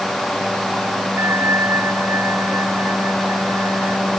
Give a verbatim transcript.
(no speech)